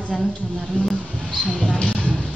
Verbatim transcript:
Jangan dengar, sayang.